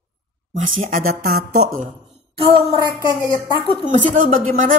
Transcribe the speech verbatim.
Masih ada tato loh. Kalau mereka ya takut ke masjid, lalu bagaimana